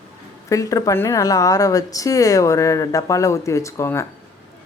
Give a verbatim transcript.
Filter பண்ணி நல்லா ஆற வச்சு ஒரு டப்பாவில் ஊற்றி வச்சுக்கோங்க.